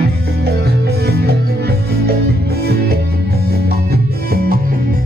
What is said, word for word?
(no speech)